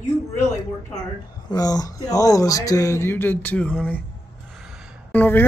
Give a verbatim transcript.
You really worked hard. Well, all of us did. You did too, honey. And over here.